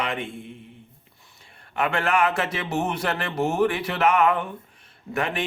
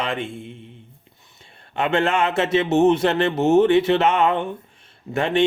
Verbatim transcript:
अबला कच भूषण भूरि छुदा धनी